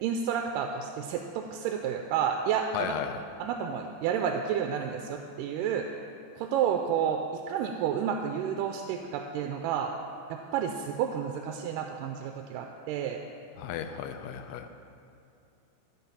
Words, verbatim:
インストラクターとして説得するというか、いや、はいはい、あなたもやればできるようになるんですよっていうことをこういかにこううまく誘導していくかっていうのがやっぱりすごく難しいなと感じる時があって、はいはいはいはい。